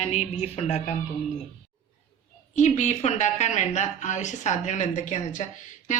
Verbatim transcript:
ഞാൻ ഈ ബീഫ് ഉണ്ടാക്കാൻ പോകുന്നത്. ഈ ബീഫ് ഉണ്ടാക്കാൻ വേണ്ട ആവശ്യ സാധനങ്ങൾ എന്തൊക്കെയാണെന്ന് വെച്ചാൽ, ഞാൻ